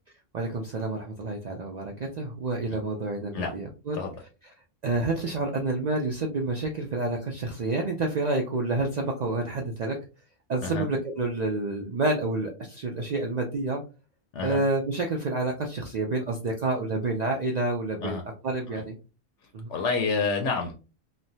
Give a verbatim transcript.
وعليكم السلام ورحمة الله تعالى وبركاته، وإلى موضوعنا نعم، الذي يقول تفضل. آآ، هل تشعر أن المال يسبب مشاكل في العلاقات الشخصية؟ يعني أنت في رأيك والّا هل سبق وأن حدث لك أن أها، سبب لك إنه ال المال أو الأش الأشياء المادية أها، آآ، مشاكل في العلاقات الشخصية بين الأصدقاء والّا بين العائلة والّا بين أها. الأقارب يعني؟ اهم، والله آه، نعم،